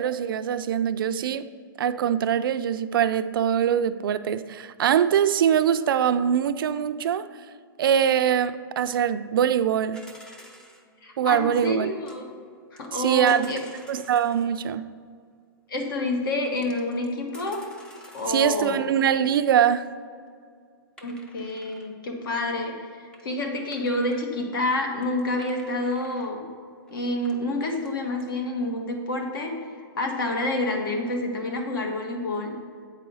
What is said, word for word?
lo sigas haciendo. Yo sí, al contrario, yo sí paré todos los deportes. Antes sí me gustaba mucho, mucho eh, hacer voleibol, jugar ¿En voleibol. serio? Sí, Oh, antes ¿y me gustaba mucho. ¿estuviste en un equipo? Sí, estuve en O una liga. ok, qué padre. Fíjate que yo de chiquita nunca había estado en, nunca estuve más bien en ningún deporte. Hasta ahora de grande empecé también a jugar voleibol.